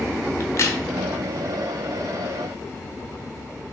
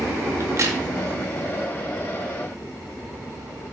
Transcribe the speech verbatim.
(no speech)